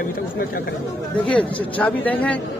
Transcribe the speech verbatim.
उसमें क्या करेंगे? देखिए, शिक्षा भी देंगे,